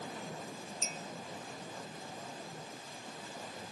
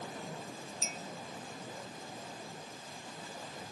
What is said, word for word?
(no speech)